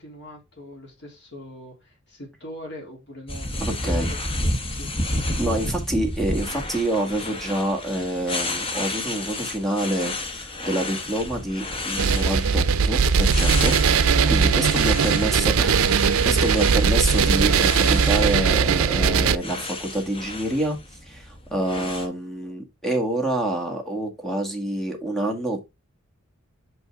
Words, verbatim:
continuato lo stesso settore oppure no? Ok. No, infatti, eh, infatti io avevo già eh, ho avuto un voto finale della diploma di novantotto per cento, quindi questo mi ha permesso, questo mi ha permesso di frequentare eh, la facoltà di ingegneria. Ehm, e ora ho quasi un anno